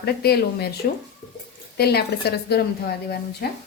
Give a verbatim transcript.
આપણે તેલ ઉમેરશું. તેલને આપણે સરસ ગરમ થવા દેવાનું છે.